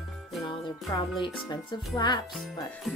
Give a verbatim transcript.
You know, they're probably expensive flaps, but